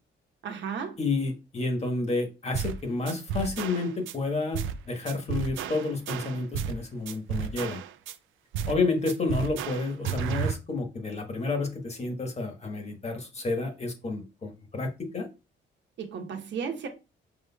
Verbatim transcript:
Ajá. Y y en donde hace que más fácilmente pueda dejar fluir todos los pensamientos que en ese momento me llegan. Obviamente, esto no lo puedes o sea, no es como que de la primera vez que te sientas a a meditar suceda, es con con práctica. Y con paciencia.